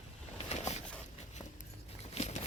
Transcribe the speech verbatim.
(no speech)